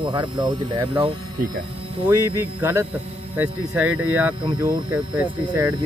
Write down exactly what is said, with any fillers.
तो हर ब्लॉक च लैब लाओ, ठीक है। कोई भी गलत पेस्टिसाइड या कमजोर पेस्टिसाइड